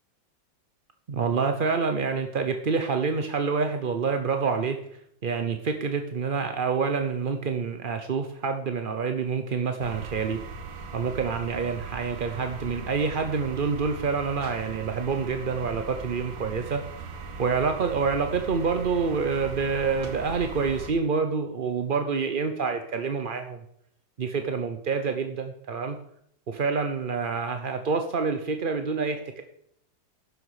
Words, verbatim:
والله فعلا يعني انت جبت لي حلين مش حل واحد، والله برافو عليك. يعني فكرة ان انا اولا ممكن اشوف حد من قرايبي، ممكن مثلا خالي او ممكن عمي، ايا حاجة كان، حد من اي حد من دول دول فعلا انا يعني بحبهم جدا وعلاقاتي بيهم كويسة. وعلاقة وعلاقتهم برضو ب- بأهلي كويسين برضو، وبرضو ي- ينفع يتكلموا معاهم. دي فكرة ممتازة جدا، تمام. وفعلا آه، هتوصل الفكرة بدون أي احتكاك.